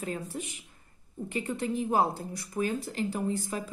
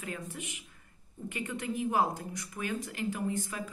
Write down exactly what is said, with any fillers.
diferentes. O que é que eu tenho igual? Tenho um expoente, então isso vai